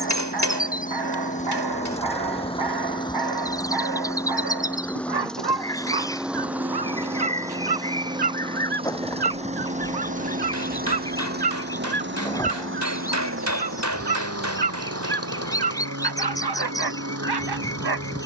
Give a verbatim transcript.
(no speech)